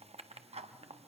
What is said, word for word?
(no speech)